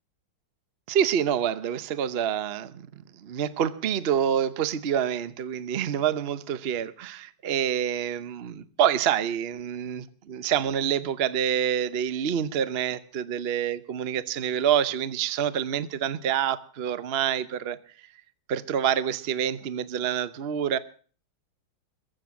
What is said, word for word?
Sì, sì, no, guarda, questa cosa, mhmm, mi ha colpito positivamente, quindi ne vado molto fiero. Ehm, poi sai, mhmm, siamo nell'epoca de dell'internet, delle comunicazioni veloci, quindi ci sono talmente tante app ormai per per trovare questi eventi in mezzo alla natura.